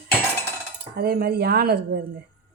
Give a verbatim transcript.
அதே மாதிரி யானை இருக்கு பாருங்க.